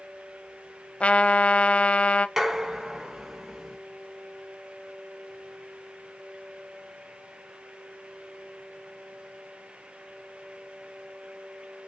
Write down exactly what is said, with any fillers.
(no speech)